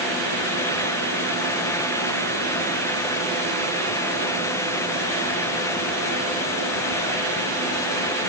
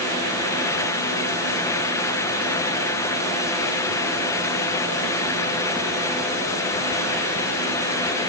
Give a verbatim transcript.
(no speech)